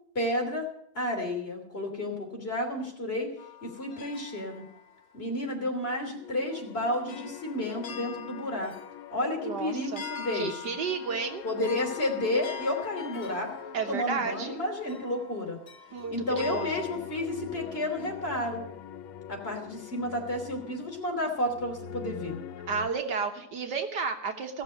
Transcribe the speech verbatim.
pedra, areia. Coloquei um pouco de água, misturei e fui preenchendo. Menina, deu mais de três baldes de cimento dentro do buraco. Olha que Nossa, perigo isso deixa. Que perigo, hein? Poderia ceder e eu cair no buraco. É verdade. Imagina que loucura. Muito então perigoso. Eu mesmo fiz esse pequeno reparo. A parte de cima tá até sem o piso. Vou te mandar a foto para você poder ver. Ah, legal. E vem cá, a questão